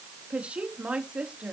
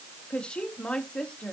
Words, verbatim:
'Cause she's my sister.